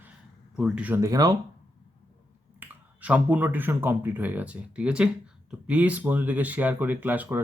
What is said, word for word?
ফুল tuition দেখে নাও, সম্পূর্ণ tuition complete হয়ে গেছে। ঠিক আছে, তো প্লিজ বন্ধুদেরকে শেয়ার করে ক্লাস করার